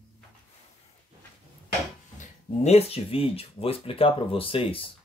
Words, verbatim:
Neste vídeo, vou explicar para vocês